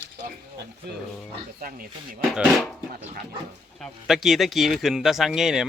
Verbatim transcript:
อันคือจะสร้างนี่ซุ่มนี่ว่ามาตรฐานนี่ครับตะกี้ตะกี้ไปขึ้นตะสร้างเงี้ยเนี่ย